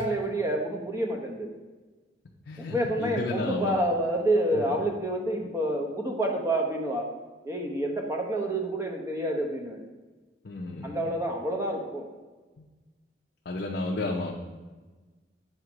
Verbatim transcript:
வழிய ஒன்றும் புரிய மாட்டேங்குது. உண்மையாக சொன்னால் வந்து அவளுக்கு வந்து இப்போ புது பாட்டுப்பா அப்படின்னுவா. ஏய் இது எந்த படத்தில் வருதுன்னு கூட எனக்கு தெரியாது அப்படின்னு. அந்த அவ்வளோதான் அவ்வளோதான் இருக்கும் அதில். நான் வந்து ஆமாம்